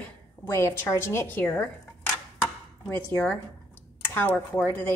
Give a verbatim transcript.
way of charging it here with your power cord. They